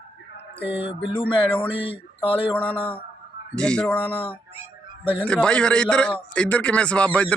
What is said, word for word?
ਤੇ ਬਿੱਲੂ ਮੈਨ ਹੋਣੀ, ਕਾਲੇ ਹੋਣਾ ਨਾ, ਜਿੰਦਰ ਹੋਣਾ ਨਾ। ਤੇ ਬਾਈ ਫਿਰ ਇੱਧਰ ਇੱਧਰ ਕਿਵੇਂ ਸਬੱਬ?